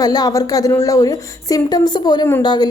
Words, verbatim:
അല്ല അവർക്ക് അതിനുള്ള ഒരു സിംറ്റംസ് പോലും ഉണ്ടാകില്ല.